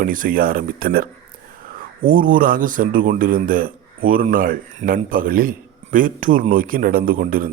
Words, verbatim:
பணி செய்ய ஆரம்பித்தனர். ஊர் ஊராக சென்று கொண்டிருந்த ஒரு நாள் நண்பகலில் வேற்றூர் நோக்கி நடந்து கொண்டிருந்த